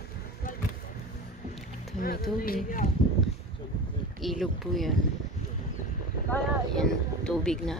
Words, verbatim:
Ito may tubig. Ilog po yan. Yan, tubig na